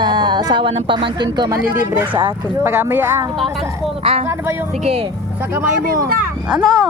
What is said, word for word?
Uh, asawa ng pamangkin ko manilibre sa akin. Pag-amaya ah. Ah, sige. Sa kamay mo. Ano?